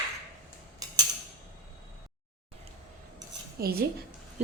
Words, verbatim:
এই যে